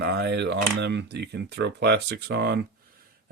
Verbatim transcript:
eye on them that you can throw plastics on.